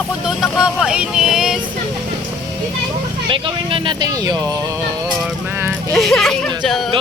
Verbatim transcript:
Ako doon nakakainis. May gawin nga natin yun. Ma- Angel.